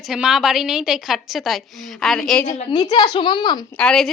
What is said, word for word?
মা বাড়ি নেই তাই খাচ্ছে তাই। আর এই যে নিচে আসো মাম্মাম, আর এই যে